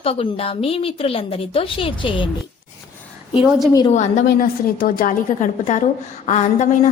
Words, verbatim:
తప్పకుండా మీ మిత్రులందరితో షేర్ చేయండి. ఈరోజు మీరు అందమైన స్త్రీతో జాలీగా గడుపుతారు. ఆ అందమైన